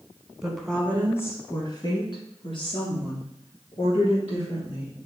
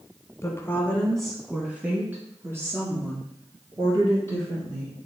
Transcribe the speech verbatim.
But providence or fate or someone ordered it differently.